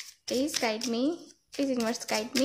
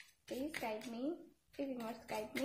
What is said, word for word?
Please guide me. Please universe guide me.